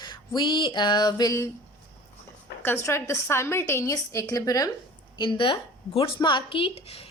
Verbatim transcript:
We uh, will construct the simultaneous equilibrium in the goods market